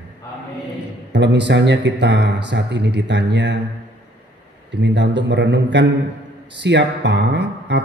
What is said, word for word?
Amin. Kalau misalnya kita saat ini ditanya, diminta untuk merenungkan siapa